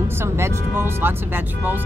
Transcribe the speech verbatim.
some vegetables, lots of vegetables.